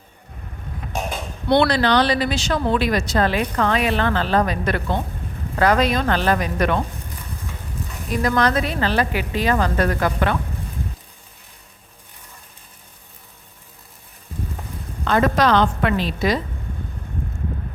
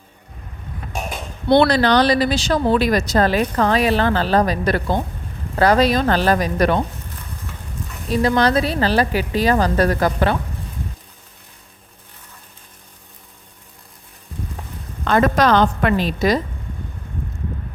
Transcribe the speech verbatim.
மூணு நாலு நிமிஷம் மூடி வச்சாலே காயெல்லாம் நல்லா வெந்திருக்கும், ரவையும் நல்லா வெந்துடும். இந்த மாதிரி நல்லா கெட்டியாக வந்ததுக்கப்புறம் அடுப்பை ஆஃப் பண்ணிவிட்டு